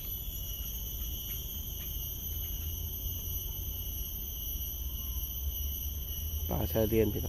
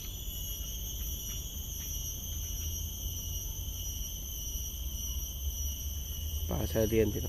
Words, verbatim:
ปลาชายเลนพี่น้อง